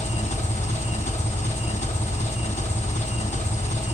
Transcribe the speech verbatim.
(no speech)